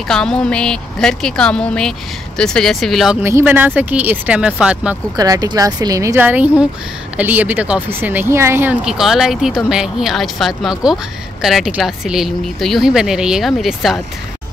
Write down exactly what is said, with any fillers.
कामों में, घर के कामों में, तो इस वजह से व्लॉग नहीं बना सकी। इस टाइम मैं फ़ातिमा को कराटे क्लास से लेने जा रही हूँ। अली अभी तक ऑफिस से नहीं आए हैं, उनकी कॉल आई थी, तो मैं ही आज फ़ातिमा को कराटे क्लास से ले लूँगी। तो यूँ ही बने रहिएगा मेरे साथ।